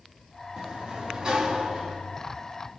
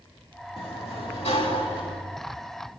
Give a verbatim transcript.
(no speech)